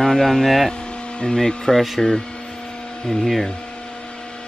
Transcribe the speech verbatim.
Pound on that and make pressure in here.